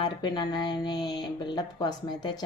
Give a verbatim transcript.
మారిపోయినాననే buildup కోసం అయితే